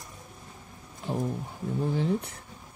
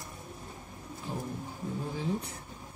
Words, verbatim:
Oh, remove it.